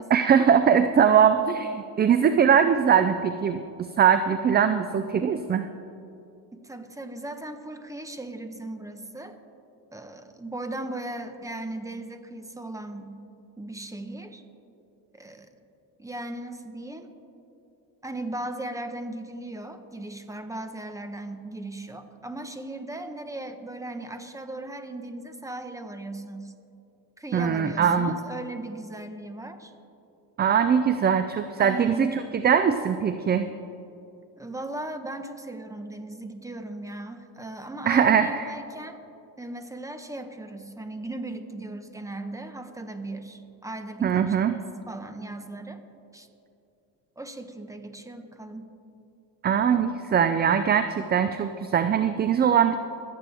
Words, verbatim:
Tamam. Denizi falan güzel mi peki? Sahili falan nasıl? Temiz mi? E, tabii tabii zaten full kıyı şehri bizim burası. Ee, boydan boya yani denize kıyısı olan bir şehir. Ee, yani nasıl diyeyim? Hani bazı yerlerden giriliyor, giriş var, bazı yerlerden giriş yok. Ama şehirde nereye böyle hani aşağı doğru her indiğinizde sahile varıyorsunuz. Kıyıya Hmm, varıyorsunuz. an. Öyle bir güzelliği var. Aa, ne güzel, çok güzel. Denize çok Aynen. gider misin peki? Valla ben çok seviyorum denizi gidiyorum ya. Ee, ama ailemlerdeyken e, mesela şey yapıyoruz. Hani günübirlik gidiyoruz genelde. Haftada bir, ayda Hı birkaç hı. kez falan yazları. O şekilde geçiyor bakalım. Aa, ne güzel ya. Gerçekten çok güzel. Hani deniz olan